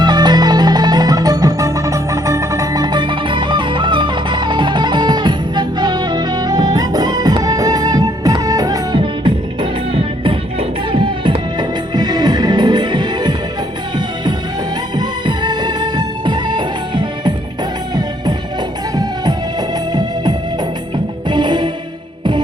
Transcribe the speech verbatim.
(no speech)